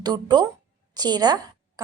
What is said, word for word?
দুটো চেরা